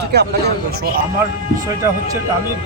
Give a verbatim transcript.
আপনাকে আমার বিষয়টা হচ্ছে আমি